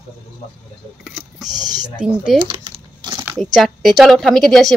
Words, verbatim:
তিনটে এই চারটে। চলো ঠামিকে দিয়ে আসি।